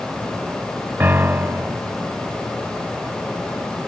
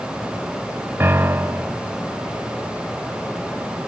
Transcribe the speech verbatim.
(no speech)